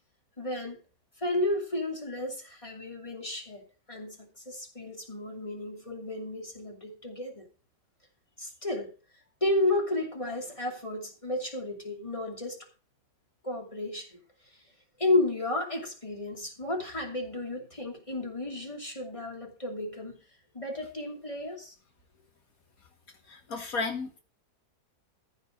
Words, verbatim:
When failure feels less heavy when shared, and success feels more meaningful when we celebrate together. Still, teamwork requires efforts, maturity, not just cooperation. In your experience, what habit do you think individuals should develop to become better team players? A friend